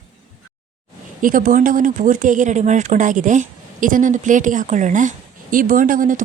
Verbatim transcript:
ಈಗ ಬೋಂಡವನ್ನು ಪೂರ್ತಿಯಾಗಿ ರೆಡಿ ಮಾಡಿಟ್ಕೊಂಡಾಗಿದೆ. ಇದನ್ನೊಂದು ಪ್ಲೇಟಿಗೆ ಹಾಕ್ಕೊಳ್ಳೋಣ. ಈ ಬೋಂಡವನ್ನು